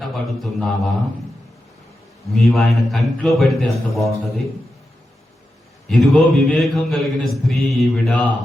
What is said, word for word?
పడుతున్నావా? నీవు ఆయన కంట్లో పెడితే ఎంత బాగుంటది. ఇదిగో వివేకం కలిగిన స్త్రీ ఈవిడ.